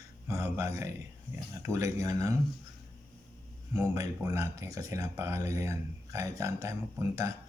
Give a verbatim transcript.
mga bagay. Yan, tulad nga ng mobile phone natin kasi napakalaga yan. Kahit saan tayo magpunta,